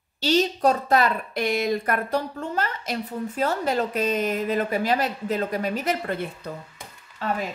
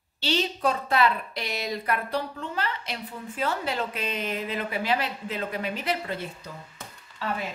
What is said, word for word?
y cortar el cartón pluma en función de lo que, de lo que, me, de lo que me mide el proyecto. A ver,